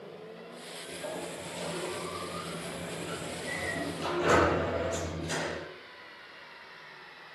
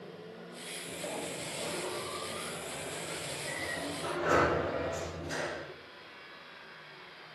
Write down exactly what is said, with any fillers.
(no speech)